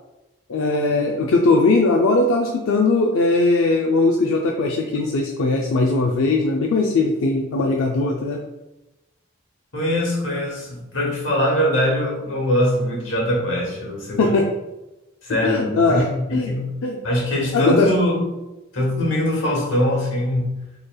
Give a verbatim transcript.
É, o que eu tô ouvindo, agora eu tava escutando é, uma música de Jota Quest aqui, não sei se você conhece, Mais Uma Vez, né? Bem conhecido, que tem a Maria Gadu até. Conheço, conheço. Pra te falar a verdade, eu não gosto muito de Jota Quest. Eu sempre, sério, não tem. Ah, Acho que é de acontece. tanto, tanto domingo do Faustão, assim.